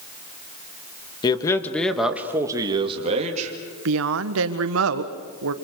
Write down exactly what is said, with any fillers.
He appeared to be about forty years of age. Beyond and remote